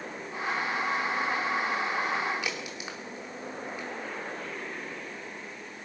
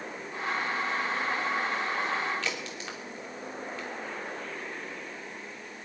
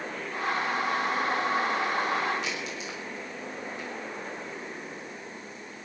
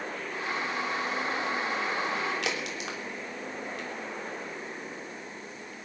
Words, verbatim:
(no speech)